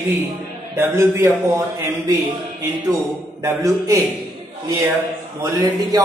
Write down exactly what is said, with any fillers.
W B upon M B into W A. Clear? Molality क्या